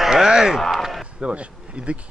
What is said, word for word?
Ей! Давай, іди.